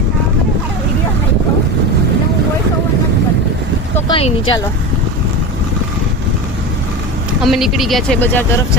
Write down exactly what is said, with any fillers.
તો કંઈ નહીં, ચાલો અમે નીકળી ગયા છે બજાર તરફ.